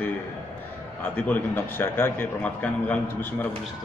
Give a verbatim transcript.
αντίπολη κοινωνική ψηφιακά και πραγματικά είναι μεγάλη μου τιμή σήμερα που βρίσκεται